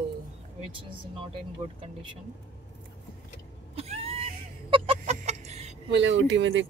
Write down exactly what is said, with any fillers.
which is not in good condition. मला ओटी मध्ये